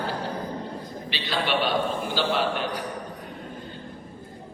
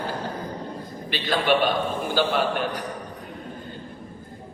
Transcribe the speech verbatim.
Biglang baba, napatid.